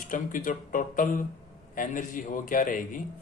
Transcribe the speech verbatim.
system की जो total energy है वो क्या रहेगी,